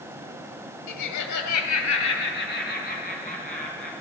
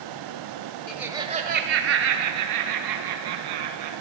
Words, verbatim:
(no speech)